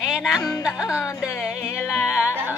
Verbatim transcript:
năm tơ đề là